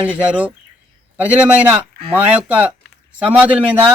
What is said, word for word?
చేశారు. ప్రజలమైన మా యొక్క సమాధుల మీద